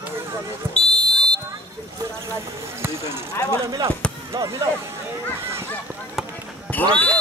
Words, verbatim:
Milo, Milo. No, Milo.